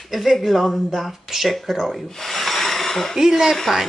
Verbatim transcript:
wygląda w przekroju. O ile pań